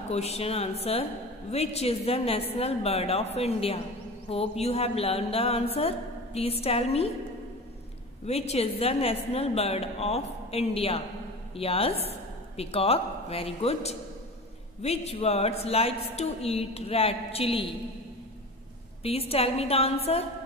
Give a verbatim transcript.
Question answer. Which is the national bird of India? Hope you have learned the answer. Please tell me. Which is the national bird of India? Yes, peacock. Very good. Which bird likes to eat red chili? Please tell me the answer.